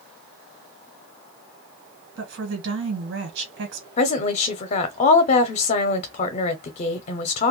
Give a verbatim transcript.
But for the dying wretch, ex- Presently she forgot all about her silent partner at the gate and was talking